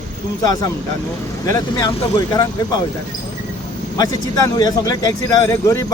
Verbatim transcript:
तुमचो आसा म्हणटा न्हू जाल्यार तुमी आमकां गोंयकारांक खंय पावयतात मातशें चिंता न्हू हे सगळे टॅक्सी ड्रायव्हर हे गरीब